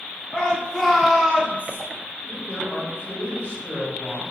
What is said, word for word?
Advance!